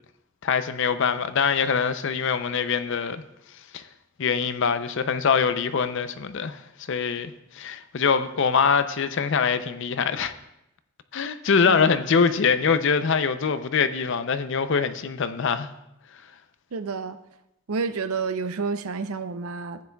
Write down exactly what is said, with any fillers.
他还是没有办法。当然也可能是因为我们那边的原因吧，就是很少有离婚的什么的，所以我觉得我妈其实撑下来也挺厉害的，就是让人很纠结，你又觉得她有做不对的地方，但是你又会很心疼她。是的，我也觉得有时候想一想我妈，